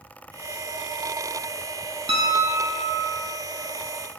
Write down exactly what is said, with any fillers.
(no speech)